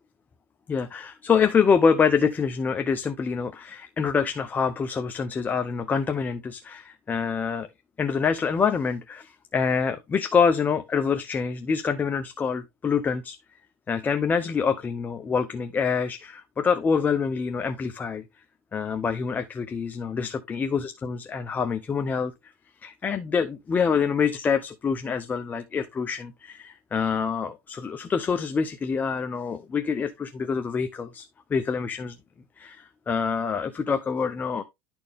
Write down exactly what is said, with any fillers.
Yeah. So if we go by, by the definition, you know, it is simply, you know, introduction of harmful substances or, you know, contaminants uh, into the natural environment, uh, which cause, you know, adverse change. These contaminants called pollutants uh, can be naturally occurring, you know, volcanic ash, but are overwhelmingly, you know, amplified uh, by human activities, you know, disrupting ecosystems and harming human health. And there, we have, you know, major types of pollution as well, like air pollution. Uh, so, so the sources basically are, you know, we get air pollution because of the vehicles, vehicle emissions. Uh, if we talk about, you know,